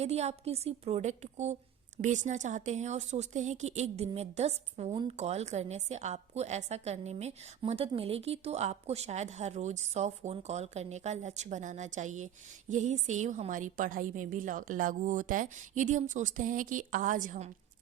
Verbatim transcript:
यदि आप किसी प्रोडक्ट को बेचना चाहते हैं और सोचते हैं कि एक दिन में दस फ़ोन कॉल करने से आपको ऐसा करने में मदद मिलेगी, तो आपको शायद हर रोज़ सौ फ़ोन कॉल करने का लक्ष्य बनाना चाहिए। यही सेम हमारी पढ़ाई में भी लागू होता है। यदि हम सोचते हैं कि आज हम